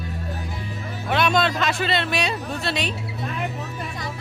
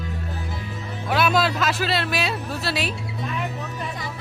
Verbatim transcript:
ওরা আমার ভাসুরের মেয়ে দুজনেই।